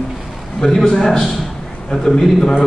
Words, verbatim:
But he was asked at the meeting that I was